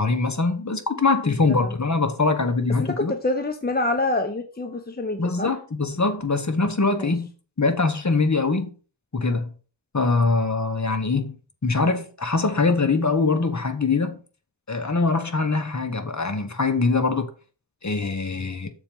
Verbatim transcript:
شهرين مثلًا، بس كنت مع التليفون برضه، اللي هو أنا باتفرّج على بس فيديوهات أنت كنت وكده. بتدرس من على يوتيوب وسوشيال ميديا صح؟ بالضبط، بالضبط، بس في نفس الوقت إيه، ماشي. بعدت عن السوشيال ميديا أوي وكده. ف يعني إيه، مش عارف حصل حاجات غريبة أوي برضه وحاجات جديدة، آآ أنا ما أعرفش عنها حاجة بقى، يعني في حاجات جديدة برضُك آآ